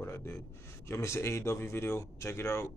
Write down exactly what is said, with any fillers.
what I did. If you missed the A E W video, check it out.